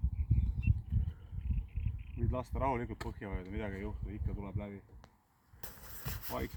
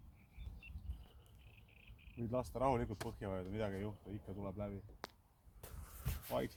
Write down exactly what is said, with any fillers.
võid lasta rahulikult põhja vajuda, midagi ei juhtu, ikka tuleb läbi. Vaikselt.